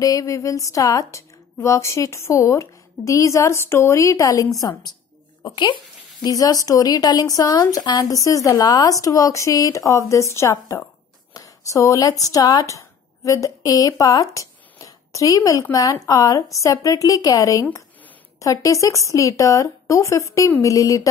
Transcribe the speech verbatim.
Today we will start worksheet four. These are storytelling sums. Okay, these are storytelling sums and this is the last worksheet of this chapter. So let's start with A part. Three milkmen are separately carrying thirty-six liter two hundred fifty milliliter